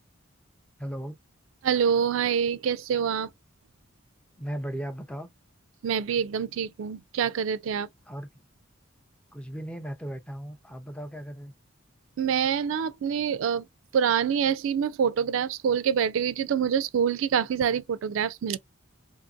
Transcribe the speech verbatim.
Hello. Hello hi, कैसे हो आप? मैं बढ़िया, आप बताओ। मैं भी एकदम ठीक हूँ। क्या कर रहे थे आप? और कुछ भी नहीं, मैं तो बैठा हूँ, आप बताओ क्या कर रहे हैं। मैं ना अपनी अ, पुरानी ऐसी मैं फोटोग्राफ्स खोल के बैठी हुई थी, तो मुझे स्कूल की काफी सारी फोटोग्राफ्स मिल